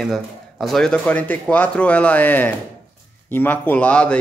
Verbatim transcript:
A zóia da quarenta e quatro ela é imaculada